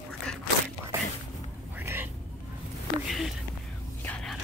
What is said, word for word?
We're good. We're good. We're good. We're good.